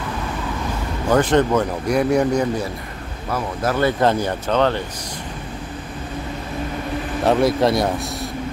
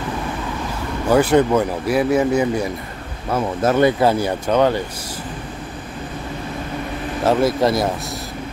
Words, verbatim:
Eso es bueno. Bien, bien, bien, bien. Vamos, darle caña, chavales. Darle cañas.